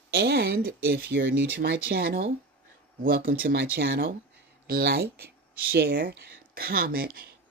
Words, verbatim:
And if you're new to my channel, welcome to my channel. Like, share, comment,